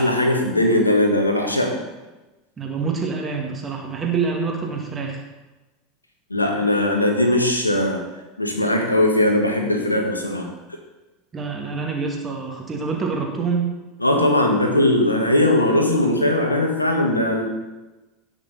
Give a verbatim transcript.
احلى حاجه في الدنيا، ده انا ده انا بعشقها. انا بموت في الارانب بصراحه، بحب الارانب اكتر من الفراخ. لا انا انا دي مش مش معاك قوي فيها، انا بحب الفراخ بصراحه. لا الارانب يا اسطى خطير، طب انت جربتهم؟ اه طبعا باكل، ما هي الرز والملوخيه والارانب فعلا ده